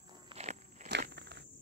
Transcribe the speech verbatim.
(no speech)